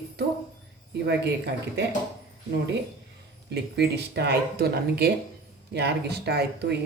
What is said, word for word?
ಇತ್ತು, ಇವಾಗ ಹೇಗಾಗಿದೆ ನೋಡಿ. ಲಿಕ್ವಿಡ್ ಇಷ್ಟ ಆಯಿತು ನನಗೆ. ಯಾರಿಗಿಷ್ಟ ಆಯಿತು